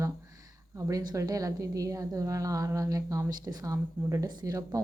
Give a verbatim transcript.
தான் அப்படின்னு சொல்லிட்டு எல்லாத்தையும் தீராத ஒரு நாள் ஆறாவதுலேயே காமிச்சிட்டு சாமி கும்பிட்டுட்டு சிறப்பாக